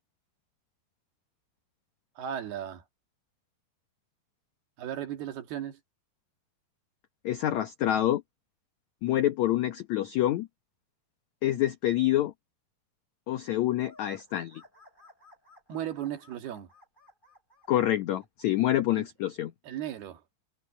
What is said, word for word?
Ala. A ver, repite las opciones. Es arrastrado, muere por una explosión, es despedido o se une a Stanley. Muere por una explosión. Correcto, sí, muere por una explosión. El negro.